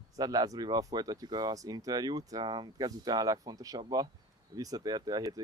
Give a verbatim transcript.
Szed Lázarival folytatjuk az interjút. Kezdjük talán a legfontosabbal. Visszatért a hétvégén